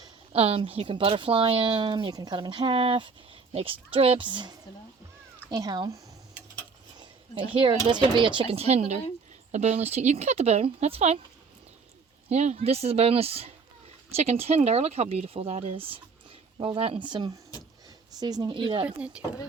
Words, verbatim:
Um, you can butterfly them, you can cut them in half, make strips. Anyhow, right here, this would be a chicken tender, a boneless chicken. You can cut the bone, that's fine. Yeah, this is a boneless chicken tender. Look how beautiful that is. Roll that in some seasoning, eat up.